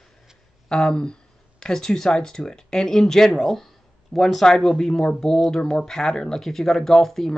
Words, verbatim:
um, has two sides to it. And in general, one side will be more bold or more patterned. Like if you got a golf theme